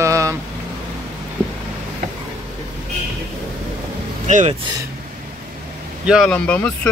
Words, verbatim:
Evet. Yağ lambamız